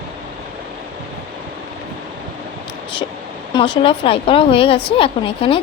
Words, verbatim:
মশলা fry করা হয়ে গেছে। এখন এখানে